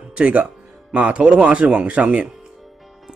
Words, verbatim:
这个码头的话是往上面，